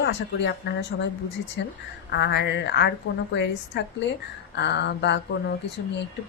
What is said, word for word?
আশা করি আপনারা সবাই বুঝেছেন। আর আর কোনো কোয়েরিজ থাকলে বা কোনো কিছু নিয়ে একটু